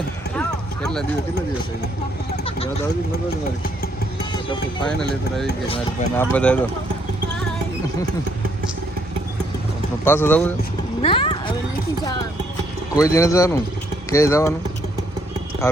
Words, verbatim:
કેટલા દિવસ કેટલા દિવસ આવી યાદ આવતી નતો જ મારી ટપુ ફાઇનલ તો આવી ગઈ મારી પાસે આ બધા તો પાછું જવું ના હવે નથી જવાનું કોઈ દિન જવાનું કે જવાનું